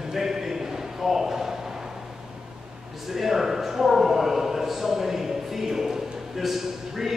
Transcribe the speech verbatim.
convicting call. It's the inner turmoil that so many feel. This